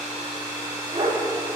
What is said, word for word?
(no speech)